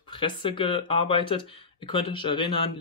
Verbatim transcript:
Presse gearbeitet. Ihr könnt euch erinnern,